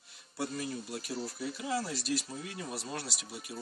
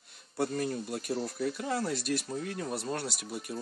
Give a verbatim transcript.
Под меню блокировка экрана. Здесь мы видим возможности блокировки.